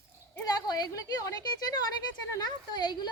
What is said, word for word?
এই দেখো এগুলো কি অনেকেই চেনো অনেকে চেনো না, তো এইগুলো